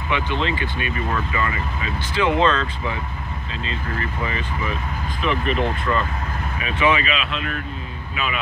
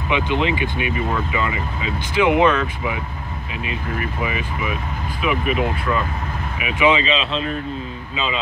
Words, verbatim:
but the link gets need to be worked on. It, it still works, but it needs to be replaced. But still a good old truck, and it's only got one hundred and no, no.